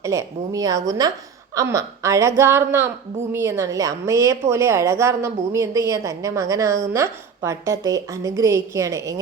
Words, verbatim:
അല്ലേ, ഭൂമിയാകുന്ന അമ്മ, അഴകാർന്ന ഭൂമി എന്നാണ് അല്ലേ. അമ്മയെ പോലെ അഴകാർന്ന ഭൂമി എന്ത് ചെയ്യാൻ, തൻ്റെ മകനാകുന്ന പട്ടത്തെ അനുഗ്രഹിക്കുകയാണ്.